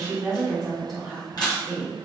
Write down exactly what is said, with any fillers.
she never gets up until half past eight.